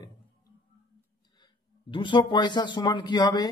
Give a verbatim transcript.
দুশো পয়সা সমান কি হবে?